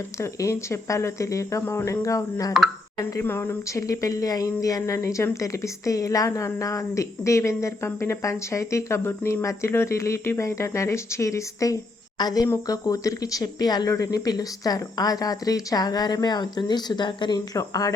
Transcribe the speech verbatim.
ఏం చెప్పాలో తెలియక మౌనంగా ఉన్నారు. తండ్రి మౌనం. చెల్లి పెళ్లి అయింది అన్న నిజం తెలిపిస్తే ఎలా నాన్న అంది. దేవేందర్ పంపిన పంచాయతీ కబుర్ని మధ్యలో రిలేటివ్ అయిన నరేష్ చేరిస్తే అదే ముక్క కూతురికి చెప్పి అల్లుడిని పిలుస్తారు. ఆ రాత్రి జాగారమే అవుతుంది సుధాకర్ ఇంట్లో. ఆడ